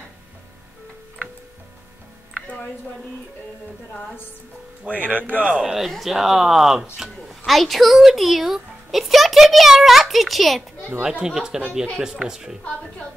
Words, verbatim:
Way to go! Good job! I told you! It's not to be a rocket ship! No, I think it's gonna be a Christmas tree.